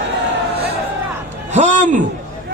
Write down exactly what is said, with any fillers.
हम